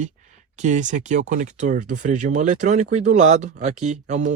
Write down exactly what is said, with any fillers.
que esse aqui é o conector do freio de mão eletrônico e do lado aqui é o